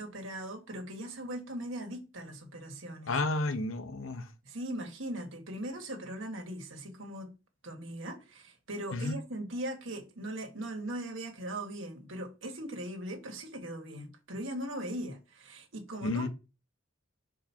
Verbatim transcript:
operado, pero que ya se ha vuelto media adicta a las operaciones. Ay, no. Sí, imagínate, primero se operó la nariz, así como tu amiga, pero ella Ujú. sentía que no le, no, no le había quedado bien, pero es increíble, pero sí le quedó bien, pero ella no lo veía. Y como no Mm.